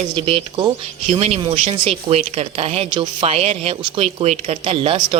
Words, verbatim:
इस डिबेट को human emotion से इक्वेट करता है, जो फायर है उसको इक्वेट करता है लस्ट